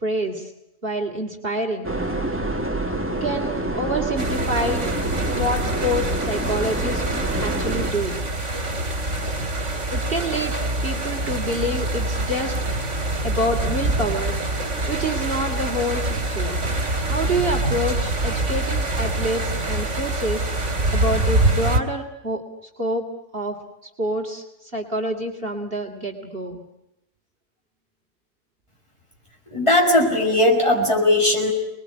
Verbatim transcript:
praise, while inspiring, can oversimplify what sports psychologists actually do. It can lead people to believe it's just about willpower, which is not the whole picture. How do you approach educating athletes and coaches about the broader ho- scope of sports psychology from the get go? That's a brilliant observation.